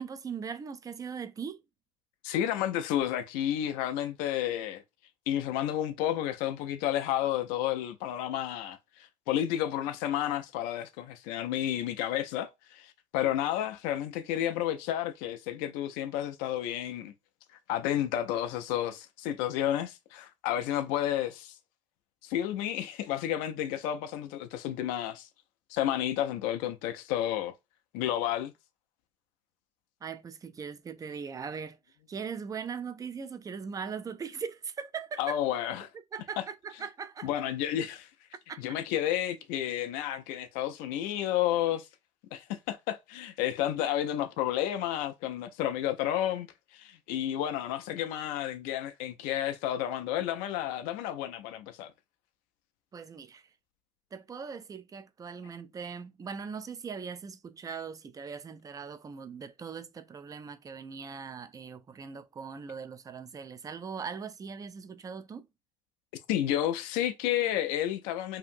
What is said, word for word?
Tiempo sin vernos, ¿qué ha sido de ti? Sí, realmente Sus, aquí realmente informándome un poco, que he estado un poquito alejado de todo el panorama político por unas semanas para descongestionar mi, mi cabeza. Pero nada, realmente quería aprovechar que sé que tú siempre has estado bien atenta a todas esas situaciones. A ver si me puedes fill me, básicamente, en qué ha estado pasando est- estas últimas semanitas en todo el contexto global. Ay, pues, ¿qué quieres que te diga? A ver, ¿quieres buenas noticias o quieres malas noticias? Oh, bueno. Bueno, yo, yo, yo me quedé que nada, que en Estados Unidos están habiendo unos problemas con nuestro amigo Trump. Y bueno, no sé qué más, en qué, en qué ha estado tramando él. Dame, la, dame una buena para empezar. Pues mira, te puedo decir que actualmente, bueno, no sé si habías escuchado, si te habías enterado como de todo este problema que venía eh, ocurriendo con lo de los aranceles. ¿Algo, algo así habías escuchado tú? Sí, yo sé que él estaba